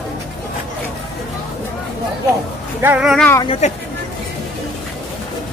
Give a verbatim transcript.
Ya, no, no, yo te...